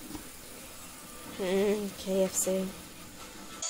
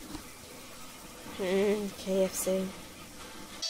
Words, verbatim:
Mm, K F C.